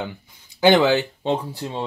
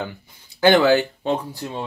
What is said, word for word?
Um, anyway, welcome to my